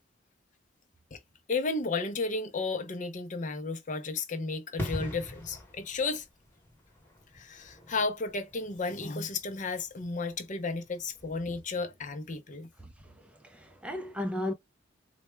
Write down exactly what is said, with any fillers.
Even volunteering or donating to mangrove projects can make a real difference. It shows how protecting one ecosystem has multiple benefits for nature and people. And another